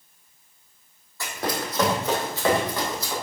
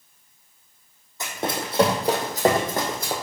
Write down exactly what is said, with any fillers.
(no speech)